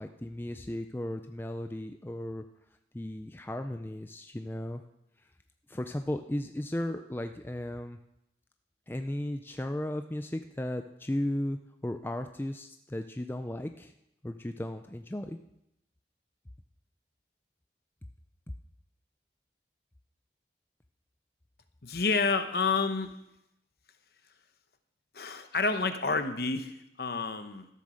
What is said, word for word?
like the music or the melody or the harmonies, you know. For example, is is there like um any genre of music that you or artists that you don't like or you don't enjoy? Yeah, um, I don't like R and B. Um,